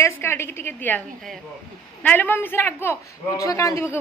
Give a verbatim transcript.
काटिक दिया ना मम्मी से राग छुआ कांदी